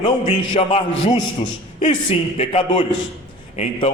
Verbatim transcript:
não vim chamar justos, e sim pecadores. Então